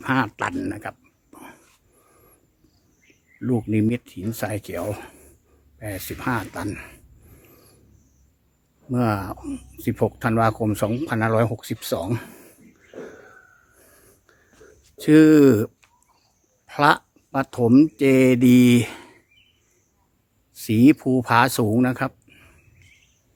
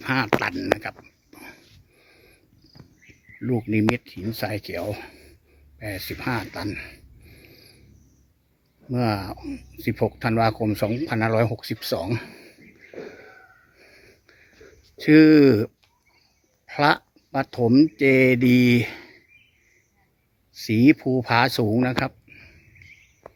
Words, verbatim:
ห้าตันนะครับลูกนิมิตหินทรายเขียวแปดสิบห้าตันเมื่อสิบหกธันวาคมสองพันห้าร้อยหกสิบสองชื่อพระปฐมเจดีย์ศรีภูผาสูงนะครับ